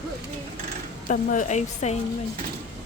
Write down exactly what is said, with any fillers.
ตะเมอไอเซนเลย